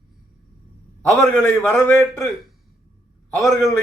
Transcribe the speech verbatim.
அவர்களை வரவேற்று அவர்களை